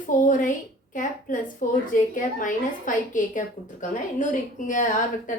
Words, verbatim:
Four ஐ cap plus four j cap minus five K gap கொடுத்துருக்காங்க. இன்னொரு இங்கே R vector